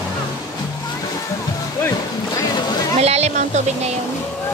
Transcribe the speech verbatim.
Malalim ang tubig na yun.